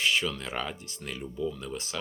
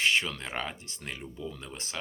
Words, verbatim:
Що не радість, не любов, не веселість,